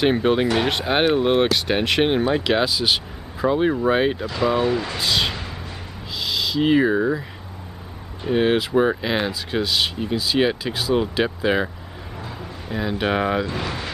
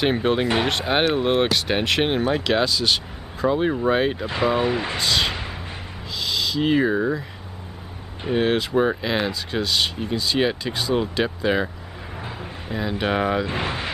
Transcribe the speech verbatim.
Same building, they just added a little extension, and my guess is probably right about here is where it ends, because you can see it takes a little dip there, and uh,